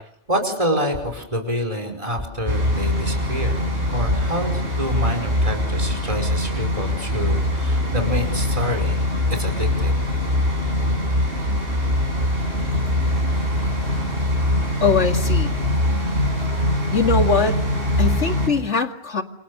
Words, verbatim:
What's the life of the villain after they disappear? Or how do minor characters' choices ripple through the main story? It's addictive. Oh, I see. You know what? I think we have co-